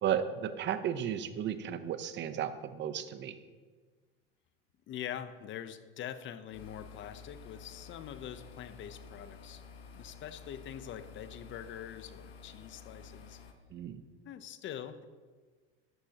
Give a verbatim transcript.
but the package is really kind of what stands out the most to me. Yeah, there's definitely more plastic with some of those plant based products, especially things like veggie burgers or cheese slices. Mm. And still,